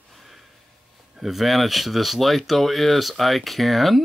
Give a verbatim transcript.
Advantage to this light, though, is I can